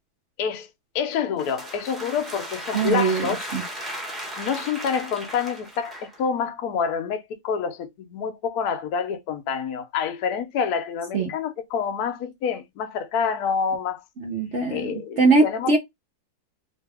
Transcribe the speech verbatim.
es, eso es duro, eso es duro porque esos Ay, lazos sí. no son tan espontáneos, está, es todo más como hermético, lo sentís muy poco natural y espontáneo. A diferencia del Sí. latinoamericano, que es como más, viste, más cercano, más... Eh, Tenés tenemos tiempo